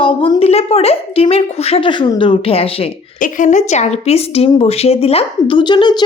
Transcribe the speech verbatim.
লবণ দিলে পরে ডিমের খোসাটা সুন্দর উঠে আসে। এখানে চার পিস ডিম বসিয়ে দিলাম দুজনের